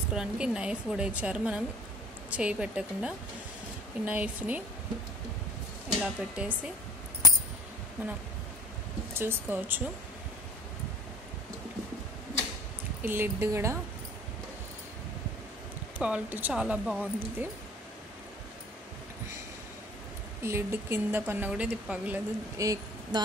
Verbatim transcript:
తీసుకోవడానికి నైఫ్ కూడా ఇచ్చారు, మనం చేయి పెట్టకుండా ఈ నైఫ్ని ఇలా పెట్టేసి మనం చూసుకోవచ్చు. ఈ లిడ్ కూడా క్వాలిటీ చాలా బాగుంది. ఇది లిడ్ కింద పన్న కూడా ఇది పగలదు. ఏ